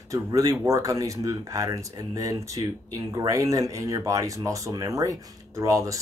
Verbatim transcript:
to really work on these movement patterns and then to ingrain them in your body's muscle memory through all the